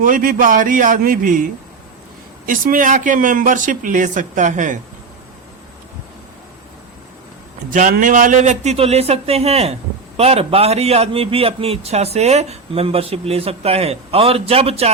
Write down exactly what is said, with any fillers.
कोई भी बाहरी आदमी भी इसमें आके मेंबरशिप ले सकता है। जानने वाले व्यक्ति तो ले सकते हैं, पर बाहरी आदमी भी अपनी इच्छा से मेंबरशिप ले सकता है और जब चाहे